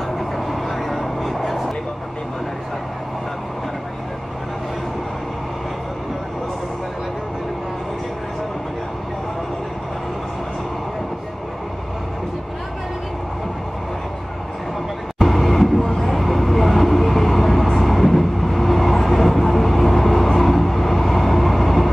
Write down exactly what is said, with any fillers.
lima per lima dari satu kami cara mainkan.